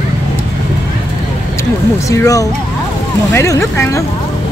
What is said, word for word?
Mùi mùi siro, mùi mấy đường nít ăn nữa.